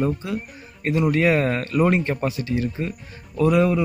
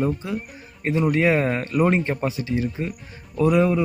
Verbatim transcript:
அளவுக்கு இதனுடைய loading capacity இருக்குது. ஒரு ஒரு